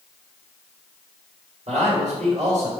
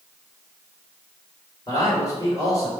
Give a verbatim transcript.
But I will speak also.